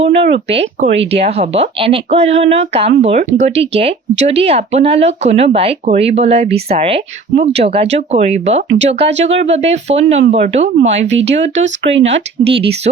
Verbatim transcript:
পূৰ্ণৰূপে কৰি দিয়া হ'ব এনেকুৱা ধৰণৰ কামবোৰ। গতিকে যদি আপোনালোক কোনোবাই কৰিবলৈ বিচাৰে মোক যোগাযোগ কৰিব। যোগাযোগৰ বাবে ফোন নম্বৰটো মই ভিডিঅ'টো স্ক্ৰীনত দি দিছো।